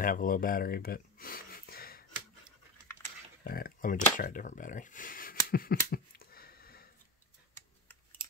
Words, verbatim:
have a low battery, but all right, let me just try a different battery.